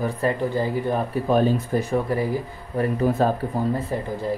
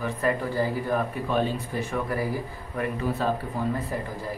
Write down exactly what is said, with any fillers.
और सेट हो जाएगी, जो आपकी कॉलिंग्स पे शो करेगी और रिंगटोन्स आपके फ़ोन में सेट हो जाएगी।